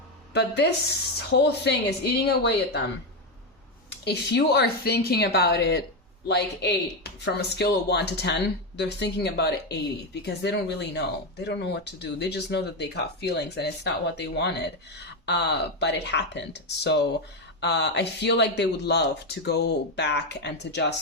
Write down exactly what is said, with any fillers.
But this whole thing is eating away at them. If you are thinking about it like eight from a scale of one to ten, they're thinking about it eighty because they don't really know. They don't know what to do. They just know that they caught feelings and it's not what they wanted, uh, but it happened. So uh, I feel like they would love to go back and to just